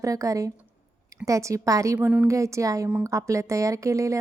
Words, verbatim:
प्रकारे त्याची पारी बनवून घ्यायची आहे. मग आपल्या तयार केलेल्या